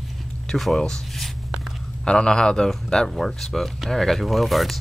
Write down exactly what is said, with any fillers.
Two foils. I don't know how the that works, but there, I got two foil cards.